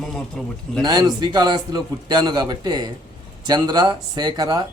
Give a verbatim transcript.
నేను శ్రీకాళహస్తిలో పుట్టాను కాబట్టి చంద్ర శేఖర